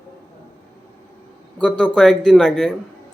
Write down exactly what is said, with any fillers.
গত কয়েকদিন আগে